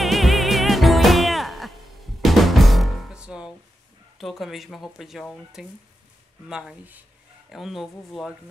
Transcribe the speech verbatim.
Pessoal, tô com a mesma roupa de ontem, mas é um novo vlog.